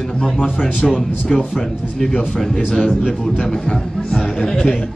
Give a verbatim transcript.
My, my friend Sean, his girlfriend, his new girlfriend, is a Liberal Democrat uh, M P.